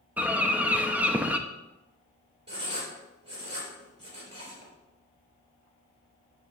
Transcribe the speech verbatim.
(no speech)